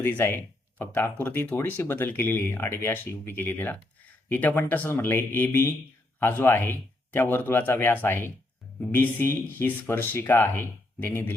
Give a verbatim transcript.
आकृतीच आहे, फक्त आकृती थोडीशी बदल केलेली आहे, आडवी अशी उभी केलेला. इथं पण तसंच म्हटलंय, ए बी हा जो आहे त्या वर्तुळाचा व्यास आहे, बी सी ही स्पर्शिका आहे, त्यांनी